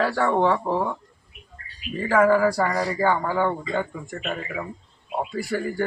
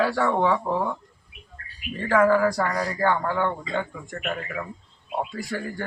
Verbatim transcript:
त्याचा उहापोह मी दादाला सांगणार आहे की आम्हाला उद्या तुमचे कार्यक्रम ऑफिशियली जे